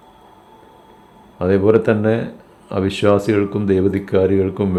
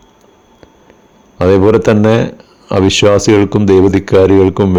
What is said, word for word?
അതേപോലെ തന്നെ അവിശ്വാസികൾക്കും ദൈവധിക്കാരികൾക്കും